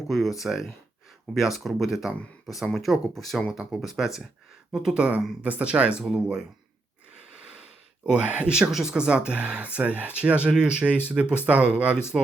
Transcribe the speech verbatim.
цей обов'язку робити там по самотьоку, по всьому, там, по безпеці. Ну, тут а, вистачає з головою. О, і ще хочу сказати, цей, чи я жалію, що я її сюди поставив, а від слова